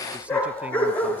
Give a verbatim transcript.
It's such a thing.